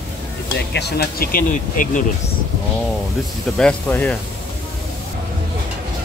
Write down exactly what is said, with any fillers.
It's a cashew nut chicken with egg noodles. Oh, this is the best right here.